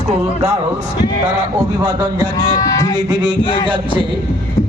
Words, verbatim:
School girls তারা অভিবাদন জানিয়ে ধীরে ধীরে এগিয়ে যাচ্ছে।